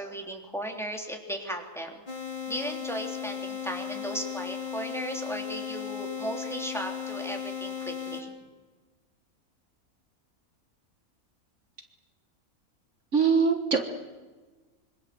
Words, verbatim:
or reading corners if they have them. Do you enjoy spending time in those quiet corners or do you mostly shop through everything quickly? Mm, to